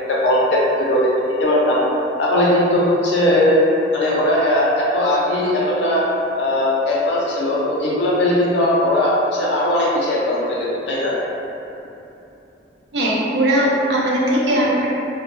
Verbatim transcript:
একটা কন্টেন্ট তৈরি হবে তো নিতে পারতাম, তাহলে কিন্তু হচ্ছে মানে ওরা আহ, এত আগেই এতটা অ্যাডভান্স ছিল, তো এগুলা পেলে কিন্তু ওরা হচ্ছে আরো অনেক বেশি অ্যাডভান্স হয়ে যেত, তাই না? হ্যাঁ, ওরা আমাদের থেকে আরো